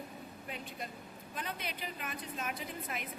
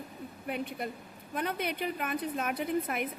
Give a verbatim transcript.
ventricle. One of the atrial branch is larger in size